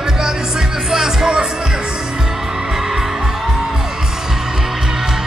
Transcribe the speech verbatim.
Everybody sing this last chorus with us.